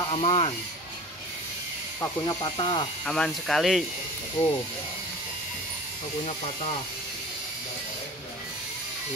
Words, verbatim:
Aman. Pakunya patah. Aman sekali. Oh. Pakunya patah.